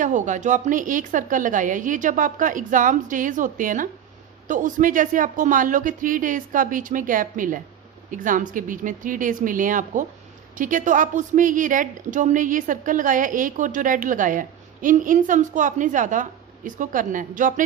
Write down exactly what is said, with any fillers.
क्या होगा, जो आपने एक सर्कल लगाया, ये जब आपका एग्ज़ाम्स डेज होते हैं ना, तो उसमें जैसे आपको मान लो कि थ्री डेज़ का बीच में गैप मिला है, एग्ज़ाम्स के बीच में थ्री डेज़ मिले हैं आपको, ठीक है, तो आप उसमें ये रेड जो हमने ये सर्कल लगाया एक और जो रेड लगाया है, इन इन सम्स को आपने ज़्यादा इसको करना है, जो आपने